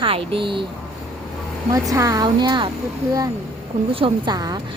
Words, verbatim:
ขายดีเมื่อเช้าเนี่ยเพื่อนๆคุณผู้ชมจ๋า